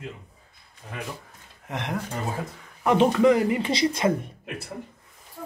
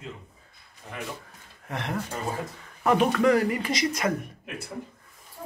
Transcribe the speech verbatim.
ديالهم هذا. اها ها واحد. اه دونك ما يمكنش يتحل. يتحل